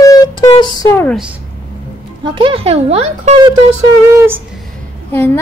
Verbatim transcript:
Corydosaurus. Okay, I have one Corydosaurus and